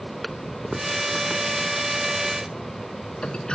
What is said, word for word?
(no speech)